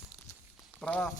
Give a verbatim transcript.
Pra